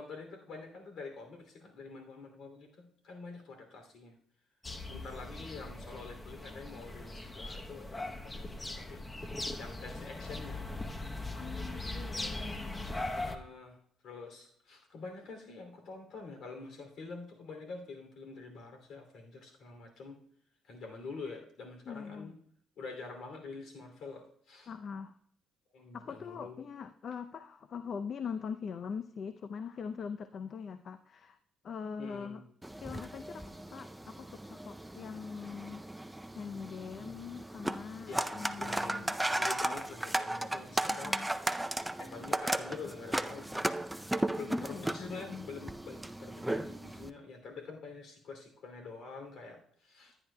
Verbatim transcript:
Nonton itu kebanyakan tuh dari komik sih Kak, dari manhwa-manhwa begitu. Kan banyak tuh adaptasinya. Bentar lagi yang Solo Leveling ada yang mau rilis itu yang dance action. Uh, terus kebanyakan sih yang kutonton ya kalau misalnya film tuh kebanyakan film-film dari barat sih, Avengers segala macem yang zaman dulu ya. Zaman sekarang kan udah jarang banget rilis Marvel. Uh-uh. Hmm, Aku tuh dulu. punya eh, apa eh, hobi nonton film sih, cuman film-film tertentu ya Kak. Eh Hmm. Film adventure aku suka, aku suka kok yang Endgame sama Ya, seru banget lah. Apalagi Avengers udah nggak ada belum terus sebenarnya belum belum terus. Ya terdekat banyak sequel-sequelnya doang kayak